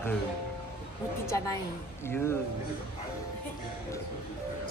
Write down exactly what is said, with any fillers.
うん。無敵じゃない。言う。